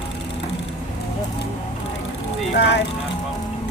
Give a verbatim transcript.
Bye.